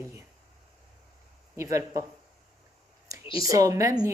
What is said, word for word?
Ils veulent pas. Ils sont même